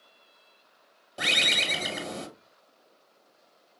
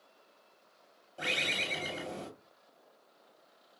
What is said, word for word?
(no speech)